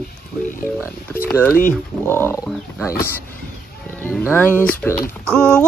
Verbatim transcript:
Wih, mantap sekali. Wow, nice, very nice, very cool.